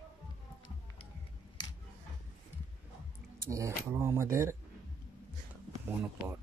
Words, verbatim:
এ হলো আমাদের বনপট।